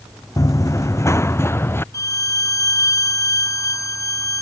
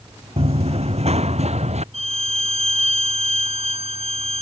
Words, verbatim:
(no speech)